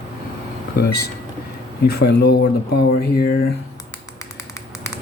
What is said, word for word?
because if I lower the power here,